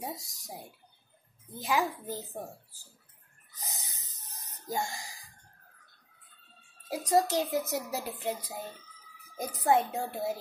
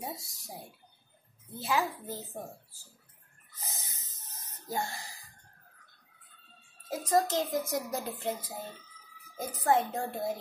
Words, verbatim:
left side we have wafer. So, yeah, it's okay if it's in the different side. It's fine, don't worry.